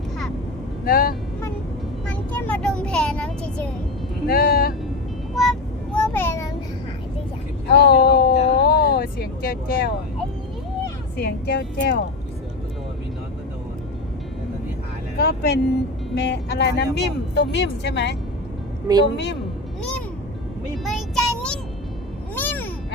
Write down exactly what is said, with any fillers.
ค่ะเนอะมันมันแค่มาดมแผลน้ำเฉยๆเนอะว่าว่าแผลน้ำหายไปอย่างโอ้เสียงแจ้วแจ้วเสียงแจ้วแจ้วเสือก็โดนมีน็อตก็โดนแต่ตอนนี้หายแล้วก็เป็นเมอะไรนะมิมตัวมิมใช่ไหมตัวมิมมิมไม่ใช่มิมมิม